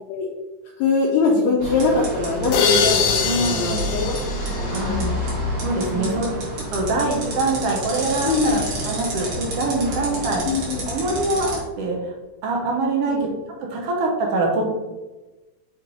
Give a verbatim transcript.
く今自分決めなかったのはなんで決そうですね。そうだいいち段階これがあったら話す。だいに段階あまりはあってああまりないけどちょっと高かったから取っ